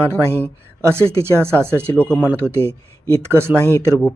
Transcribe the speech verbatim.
नाही असेच तिच्या सासरचे लोक म्हणत होते. इतकंच नाही तर भूप